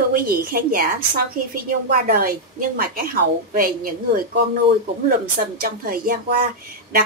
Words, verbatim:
Thưa quý vị khán giả, sau khi Phi Nhung qua đời, nhưng mà cái hậu về những người con nuôi cũng lùm xùm trong thời gian qua. Đặc